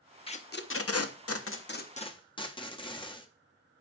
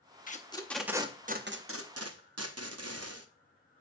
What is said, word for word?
(no speech)